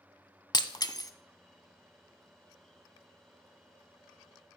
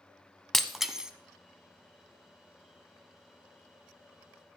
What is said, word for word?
(no speech)